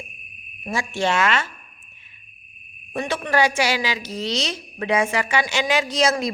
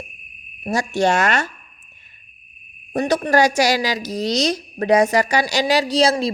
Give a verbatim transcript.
Ingat ya, untuk neraca energi berdasarkan energi yang di